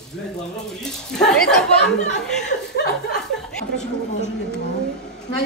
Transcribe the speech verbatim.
Блядь, Лавровый лист? Это вам?